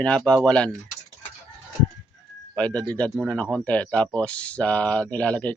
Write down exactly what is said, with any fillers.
pinapawalan. Paedad-edad muna ng konti. Tapos uh, nilalagay